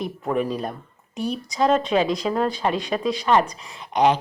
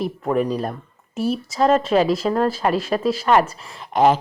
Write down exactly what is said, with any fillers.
টিপ পরে নিলাম। টিপ ছাড়া ট্র্যাডিশনাল শাড়ির সাথে সাজ এক